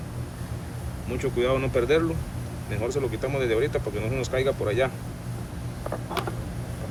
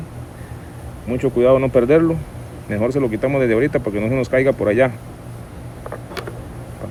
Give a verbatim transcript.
Mucho cuidado no perderlo. Mejor se lo quitamos desde ahorita para que no se nos caiga por allá.